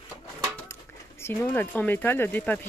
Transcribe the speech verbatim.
Sinon, on a en métal des papillons.